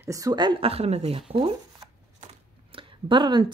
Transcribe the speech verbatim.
السؤال الآخر ماذا يقول؟ برر